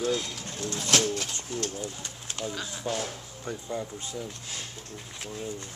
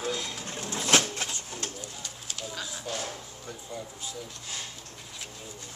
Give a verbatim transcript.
School, I, I just five, pay five percent.